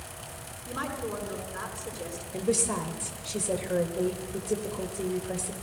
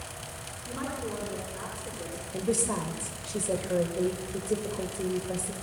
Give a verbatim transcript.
You might be wondering what that suggests. And besides, she said hurriedly, with difficulty repressing